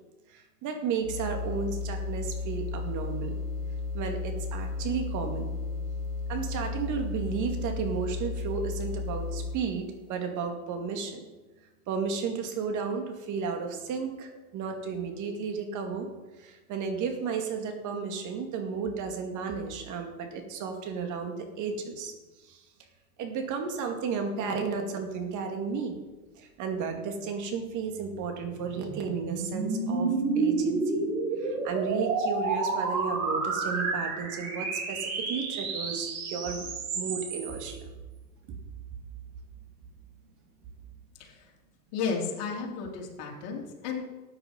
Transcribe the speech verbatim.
That makes our own stuckness feel abnormal when it's actually common. I'm starting to believe that emotional flow isn't about speed but about permission. Permission to slow down, to feel out of sync, not to immediately recover. When I give myself that permission, the mood doesn't vanish, um, but it softens around the edges. It becomes something I'm carrying, not something carrying me. And that distinction feels important for reclaiming a sense of agency. I'm really curious whether you have noticed any patterns in what specifically triggers your mood inertia. Yes, I have noticed patterns, and